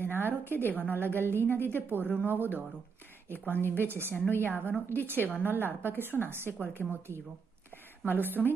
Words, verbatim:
denaro chiedevano alla gallina di deporre un uovo d'oro e quando invece si annoiavano dicevano all'arpa che suonasse qualche motivo. Ma lo strumento